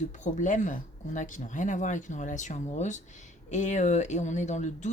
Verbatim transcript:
de problèmes qu'on a qui n'ont rien à voir avec une relation amoureuse. Et, euh, et on est dans le doute